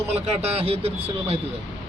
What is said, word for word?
मला काटा हे तर सगळं माहितीच आहे.